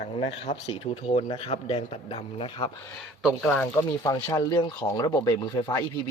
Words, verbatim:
นะครับสีทูโทนนะครับแดงตัดดำนะครับตรงกลางก็มีฟังก์ชันเรื่องของระบบเบรกมือไฟฟ้า อี พี บี